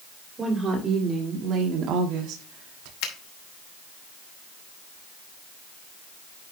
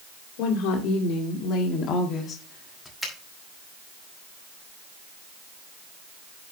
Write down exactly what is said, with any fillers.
One hot evening, late in August,